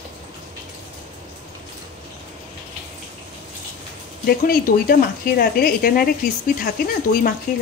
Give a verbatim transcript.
দেখুন এই দইটা মাখিয়ে রাখলে এটা না একটা ক্রিস্পি থাকে না, দই মাখিয়ে